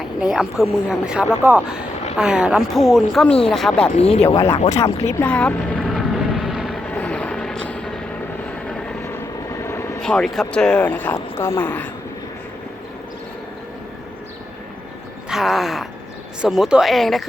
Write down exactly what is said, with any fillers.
ในอำเภอเมืองนะครับแล้วก็ลำพูนก็มีนะครับแบบนี้เดี๋ยววันหลังก็ทำคลิปนะครับฮอริคอปเตอร์นะครับก็มาถ้าสมมุติตัวเองได้